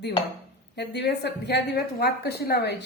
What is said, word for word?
दिवा. ह्या दिव्या ह्या दिव्यात वात कशी लावायची